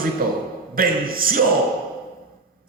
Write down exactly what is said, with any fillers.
resucitó, venció